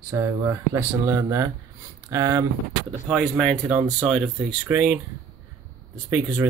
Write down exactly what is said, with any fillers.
So uh, lesson learned there. Um, but the Pi is mounted on the side of the screen. The speakers are in